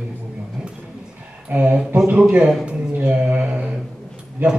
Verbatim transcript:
Po drugie, ja